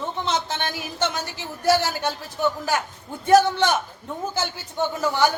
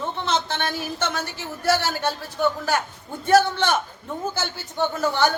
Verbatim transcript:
రూపమాపుతానని ఇంతమందికి ఉద్యోగాన్ని కల్పించుకోకుండా, ఉద్యోగంలో నువ్వు కల్పించుకోకుండా వాళ్ళు